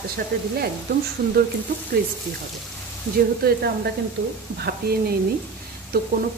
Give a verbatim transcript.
এর সাথে দিলে একদম সুন্দর কিন্তু ক্রিস্পি হবে। যেহেতু এটা আমরা কিন্তু ভাপিয়ে নিইনি, তো কোনো